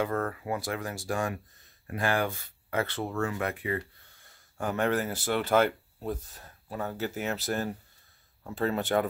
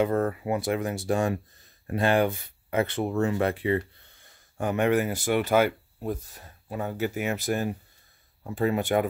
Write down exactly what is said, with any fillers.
Ever once everything's done and have actual room back here. Um, everything is so tight with when I get the amps in. I'm pretty much out of